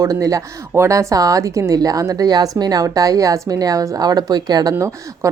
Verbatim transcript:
ഓടുന്നില്ല, ഓടാൻ സാധിക്കുന്നില്ല. എന്നിട്ട് യാസ്മീൻ ഔട്ടായി. യാസ്മീനെ അവിടെ പോയി കിടന്നു.